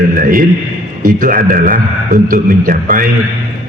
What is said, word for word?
lain itu adalah untuk mencapai